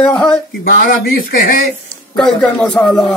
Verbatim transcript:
कि बारह बीस के है कई कई मसाला